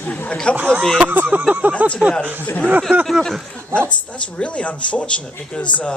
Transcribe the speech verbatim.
a couple of beers, and, and that's about it. That's that's really unfortunate because. Uh,